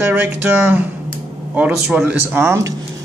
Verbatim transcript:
Director. Auto throttle is armed.